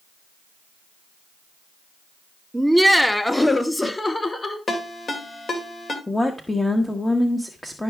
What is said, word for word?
Nie! What beyond the woman's expression?